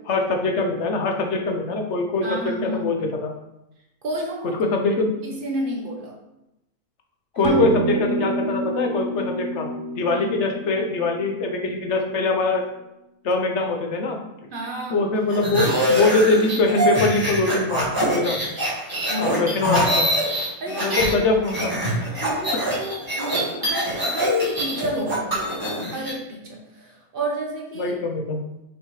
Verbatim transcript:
हर subject का मिलता है ना, हर सब्जेक्ट का मिलता है ना, कोई कोई हाँ हाँ सब्जेक्ट ऐसा हाँ, बोल देता था। कोई कुछ कुछ सब्जेक्ट, किसी ने नहीं बोला। कोई कोई सब्जेक्ट का तो क्या करता था पता है, कोई कोई सब्जेक्ट का दिवाली के जस्ट पे, दिवाली के वेकेशन के जस्ट पहले हमारा टर्म एग्जाम होते थे ना, तो हाँ उसमें मतलब वो बोल देते कि क्वेश्चन पेपर लिखो दो दिन बाद हो जाओ, और क्वेश्चन और आंसर, अरे वो तो गजब उनका। मतलब मतलब हर हर एक टीचर होता था, हर एक टीचर। और जैसे कि वही तो मतलब।